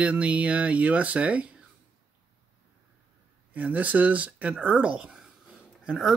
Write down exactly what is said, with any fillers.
in the uh, U S A. And this is an Ertl. An Ertl.